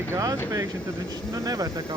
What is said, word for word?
Gāzes pēkšņi, tad viņš nu, nevar tā kā